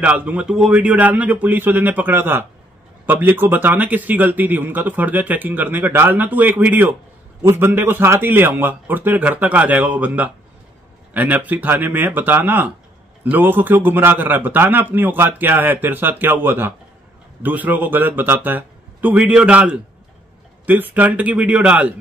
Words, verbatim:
डाल दूंगा। तू वो वीडियो डालना जो पुलिस वाले ने पकड़ा था, पब्लिक को बताना किसकी गलती थी, उनका तो फर्ज है चेकिंग करने का। डालना तू एक वीडियो, उस बंदे को साथ ही ले आऊंगा और तेरे घर तक आ जाएगा वो बंदा। एनएफसी थाने में है, बताना। लोगों को क्यों गुमराह कर रहा है, बताना अपनी औकात क्या है, तेरे साथ क्या हुआ था। दूसरों को गलत बताता है। तू वीडियो डाल, तू स्टंट की वीडियो डाल।